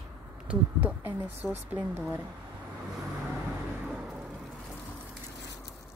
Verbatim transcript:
Tutto è nel suo splendore.